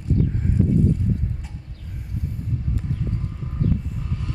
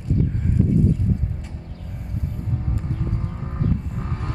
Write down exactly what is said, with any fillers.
(no speech)